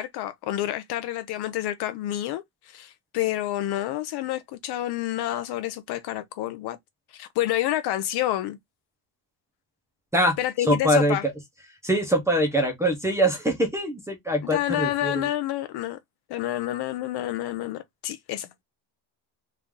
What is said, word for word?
cerca, Honduras está relativamente cerca mío, pero no, o sea, no he escuchado nada sobre sopa de caracol, what? Bueno, hay una canción. Ah, Espérate, dijiste sopa de... ca- sopa. Sí, sopa de caracol, sí, ya sé, sé a cuál Na, te na, na, refieres. na, na, na. Na, na, na, na, na, na, na, na. Sí, esa.